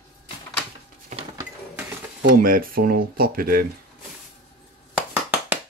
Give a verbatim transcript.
Homemade funnel, pop it in.